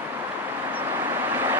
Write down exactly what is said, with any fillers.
(no speech)